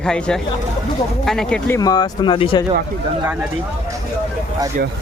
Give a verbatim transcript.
ખાય છે અને કેટલી મસ્ત નદી છે જો આખી ગંગા નદી આ જો